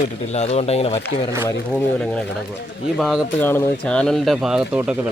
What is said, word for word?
ഇട്ടിട്ടില്ല, അതുകൊണ്ട് ഇങ്ങനെ വറ്റി വരേണ്ട മരുഭൂമി പോലെ ഇങ്ങനെ കിടക്കുക. ഈ ഭാഗത്ത് കാണുന്നത് ചാനലിൻ്റെ ഭാഗത്തോട്ടൊക്കെ